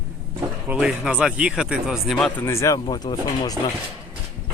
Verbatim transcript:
коли назад їхати, то знімати не можна, бо телефон можна